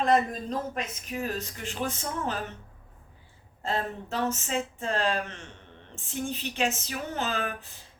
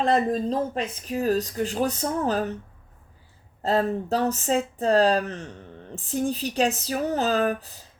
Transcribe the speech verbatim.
là le nom parce que ce que je ressens euh, euh, dans cette euh, signification, euh,